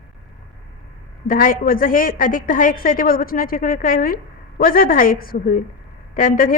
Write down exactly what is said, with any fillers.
दहा वजा हे अधिक दहा एक्स आहे ते बरोबर चिन्हाच्या खाली काय होईल? वजा दहा एक्स होईल. त्यानंतर हे